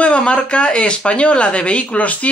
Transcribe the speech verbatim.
Nueva marca española de vehículos